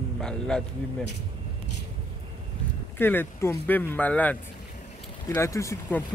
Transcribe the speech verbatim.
malade lui-même. Qu'elle est tombée malade. Il a tout de suite compris.